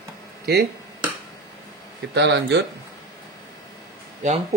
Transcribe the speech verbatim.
Oke, kita lanjut yang